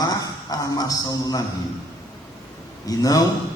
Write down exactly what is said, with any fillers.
a armação no navio e não